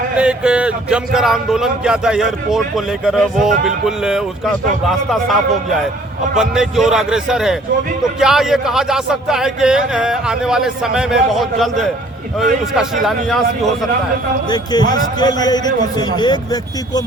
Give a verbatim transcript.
ने एक जमकर आंदोलन किया था एयरपोर्ट को लेकर, वो बिल्कुल उसका तो रास्ता साफ हो गया है, अब बनने की ओर अग्रसर है। तो क्या ये कहा जा सकता है कि आने वाले समय में बहुत जल्द उसका शिलान्यास भी हो सकता है? देखिए, इसके लिए एक व्यक्ति को